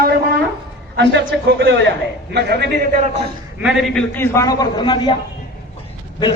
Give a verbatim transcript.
अंदर से खोखले हो जा रहे हैं। मैं घर में भी देते रहता हूँ, मैंने भी बिल्किस बानो पर धरना दिया।